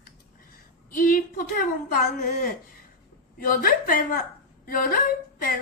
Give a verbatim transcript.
이 포켓몬빵은 여덟 배만, 여덟 배